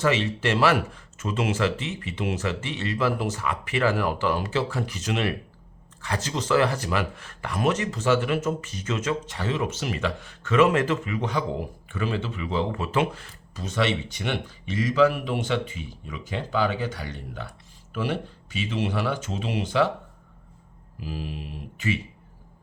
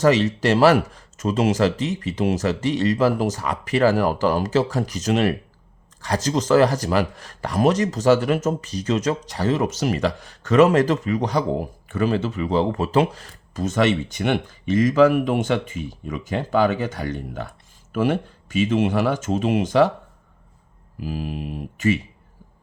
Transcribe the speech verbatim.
일 때만 조동사 뒤, 비동사 뒤, 일반 동사 앞이라는 어떤 엄격한 기준을 가지고 써야 하지만 나머지 부사들은 좀 비교적 자유롭습니다. 그럼에도 불구하고 그럼에도 불구하고 보통 부사의 위치는 일반 동사 뒤 이렇게 빠르게 달린다. 또는 비동사나 조동사 음, 뒤